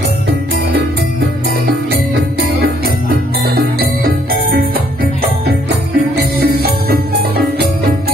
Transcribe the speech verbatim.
(no speech)